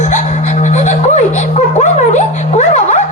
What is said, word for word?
কই কই নইনি কই বাবা